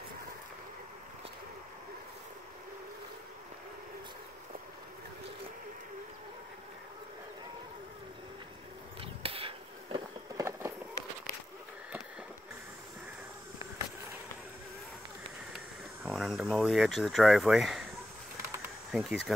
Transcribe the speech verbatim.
I want him to mow the edge of the driveway. I think he's going